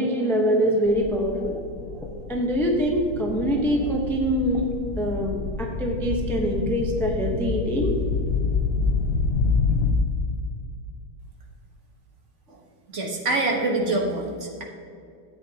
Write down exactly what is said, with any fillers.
level is very powerful. And do you think community cooking uh, activities can increase the healthy eating? Yes, I agree with your points.